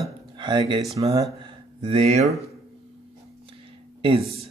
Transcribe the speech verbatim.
حاجة اسمها there is